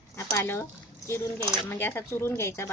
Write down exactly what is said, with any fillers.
हा पालक चिरून घ्यायचा, म्हणजे असा चुरून घ्यायचा